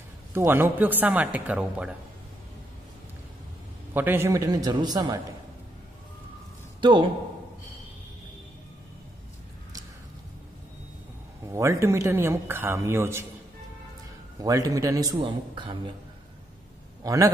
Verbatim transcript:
તો આનો ઉપયોગ શા માટે કરવો પડે? પોટેન્શિયોમીટરની જરૂર શા માટે? તો વોલ્ટમીટરની અમુક ખામીઓ છે. વોલ્ટમીટરની શું અમુક ખામીઓ? ઓના